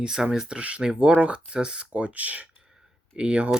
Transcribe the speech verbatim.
І самий страшний ворог – це скотч. І його